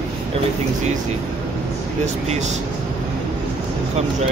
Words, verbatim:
everything's easy. This piece comes right